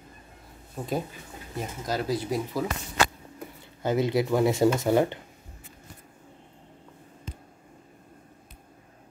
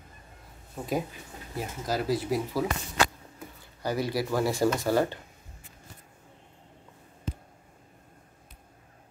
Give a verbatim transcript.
Okay, yeah, garbage bin full. I will get one S M S alert.